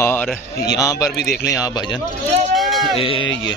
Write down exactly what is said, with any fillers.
और यहाँ पर भी देख लें आप भाईजान, ये